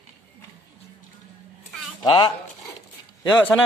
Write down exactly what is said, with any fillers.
Pak, yuk sana.